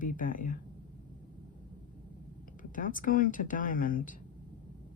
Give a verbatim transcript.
be bet you. But that's going to diamond.